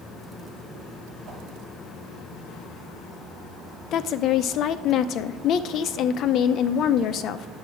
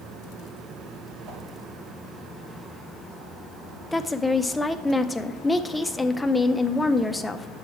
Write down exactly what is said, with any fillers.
That's a very slight matter. Make haste and come in and warm yourself.